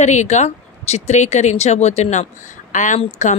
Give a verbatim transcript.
చిత్రీకరించబోతున్నాం. I am coming